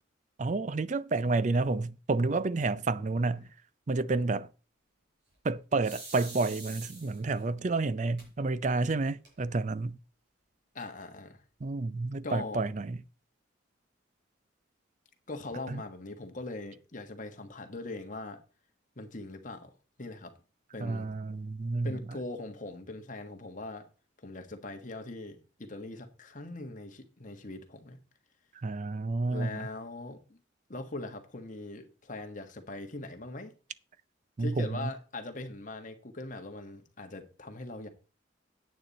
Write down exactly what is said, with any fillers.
อ๋ออันนี้ก็แปลกใหม่ดีนะผมผมนึกว่าเป็นแถบฝั่งนู้นอ่ะมันจะเป็นแบบเปิดเปิดอะปล่อยปล่อยเหมือนเหมือนแถวแบบที่เราเห็นในอเมริกาใช่ไหมแถวนั้นอ่าอ่าอ่าอืมไม่ปก็ล่อยปล่อยหน่อยก็เขาเล่ามาแบบนี้ผมก็เลยอยากจะไปสัมผัสด้วยตัวเองว่ามันจริงหรือเปล่านี่แหละครับเป็อ่นาเป็นโกของผมเป็นแพลนของผมว่าผมอยากจะไปเที่ยวที่อิตาลีสักครั้งหนึ่งในชีในชีวิตผมเนี่ยอ่าแล้วแล้วคุณล่ะครับคุณมีแพลนอยากจะไปที่ไหนบ้างไหมของผมที่เกิดว่าอาจจะไปเห็นมาใน Google Map แล้วมันอาจจะทำให้เราอยาก